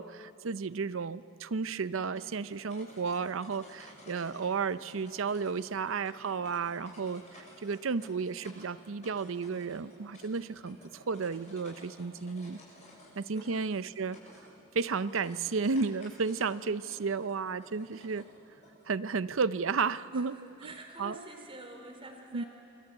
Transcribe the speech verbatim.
自己这种充实的现实生活，然后，呃，偶尔去交流一下爱好啊，然后这个正主也是比较低调的一个人，哇，真的是很不错的一个追星经历。那今天也是非常感谢你的分享这些，哇，真的是很很特别哈。好，谢谢，我们下次再